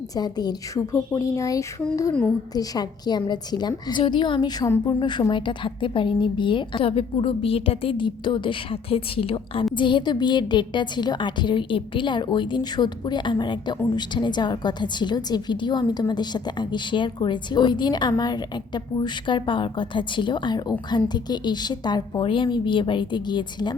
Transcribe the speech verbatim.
যাদের শুভ পরিণয়ের সুন্দর মুহূর্তের সাক্ষী আমরা ছিলাম। যদিও আমি সম্পূর্ণ সময়টা থাকতে পারিনি বিয়ে, তবে পুরো বিয়েটাতেই দীপ্ত ওদের সাথে ছিল। যেহেতু বিয়ের ডেটটা ছিল আঠেরোই এপ্রিল, আর ওই দিন সোদপুরে আমার একটা অনুষ্ঠানে যাওয়ার কথা ছিল, যে ভিডিও আমি তোমাদের সাথে আগে শেয়ার করেছি। ওই দিন আমার একটা পুরস্কার পাওয়ার কথা ছিল, আর ওখান থেকে এসে তারপরে আমি বিয়ে বাড়িতে গিয়েছিলাম।